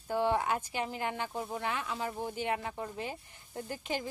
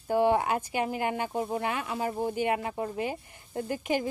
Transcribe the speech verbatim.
তো আজকে আমি রান্না করব না, আমার বৌদি রান্না করবে। তো দুঃখের